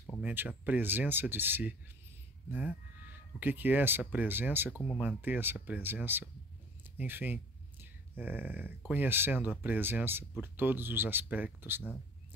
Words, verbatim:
principalmente a presença de si, né? O que, que é essa presença, como manter essa presença, enfim, é, conhecendo a presença por todos os aspectos, né?